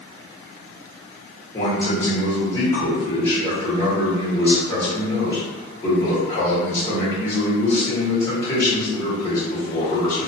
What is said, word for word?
One tinsing little decoy fish, after another new whisk-past her nose, but both palate and stomach easily withstand the temptations that are placed before her.